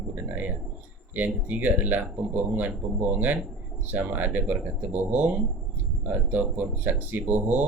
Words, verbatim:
dan ayah. Yang ketiga adalah pembohongan-pembohongan, sama ada berkata bohong ataupun saksi bohong